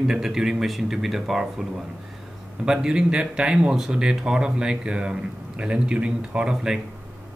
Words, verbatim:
that the Turing machine to be the powerful one. But during that time also they thought of like um, Alan Turing thought of like